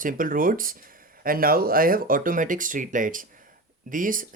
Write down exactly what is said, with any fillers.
simple roads, and now I have automatic street lights. These